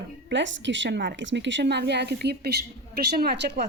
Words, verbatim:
plus question mark, इसमें question mark भी आया क्योंकि ये प्रश्नवाचक